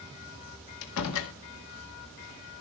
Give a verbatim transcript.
(no speech)